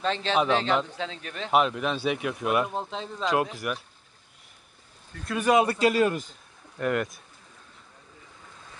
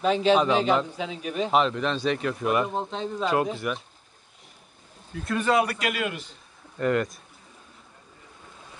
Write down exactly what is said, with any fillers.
Ben gezmeye geldim senin gibi. Harbiden zevk yapıyorlar. Çok güzel. Yükümüzü aldık geliyoruz. Evet.